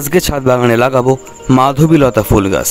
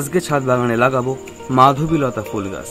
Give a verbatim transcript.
আজকে ছাদ বাগানে লাগাবো মাধবীলতা ফুল গাছ।